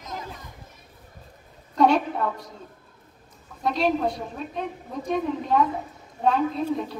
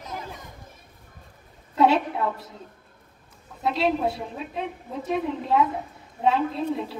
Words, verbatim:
Correct option. Second question, which is, which is India's rank in literature?